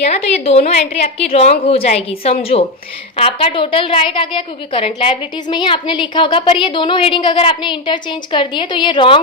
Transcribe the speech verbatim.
ना, तो ये दोनों एंट्री आपकी रॉन्ग हो जाएगी, समझो। आपका टोटल राइट आ गया क्योंकि करंट लायबिलिटीज में ही आपने लिखा होगा, पर ये दोनों हेडिंग अगर आपने इंटरचेंज कर दिए तो ये रॉन्ग